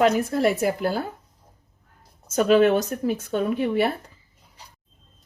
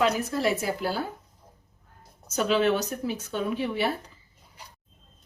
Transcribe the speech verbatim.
पाणीच घालायचं आहे आपल्याला. सगळं व्यवस्थित मिक्स करून घेऊयात.